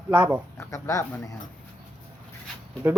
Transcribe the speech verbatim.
ลาบบ่กับลาบมันนี่ครับ